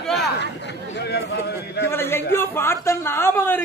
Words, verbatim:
இவளை எங்கேயோ பார்த்த ஞாபகம்